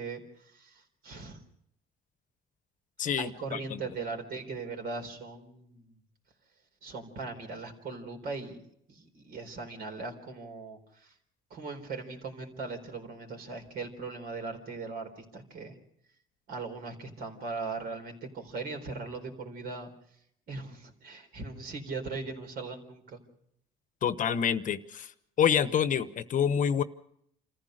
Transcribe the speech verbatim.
Hay Sí, corrientes totalmente. del arte que de verdad son, son para mirarlas con lupa y, y- y examinarlas como, como enfermitos mentales, te lo prometo. O sea, es que el problema del arte y de los artistas que algunos es que están para realmente coger y encerrarlos de por vida en un, en un psiquiatra y que no salgan nunca. Totalmente. Oye, Antonio, estuvo muy bueno